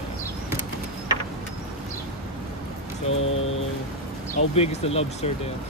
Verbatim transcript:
So, how big is the lobster there?